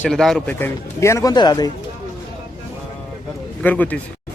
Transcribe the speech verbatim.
चला दहा रुपये कमी. बियाणं कोणतं दादा? घरगुतीच.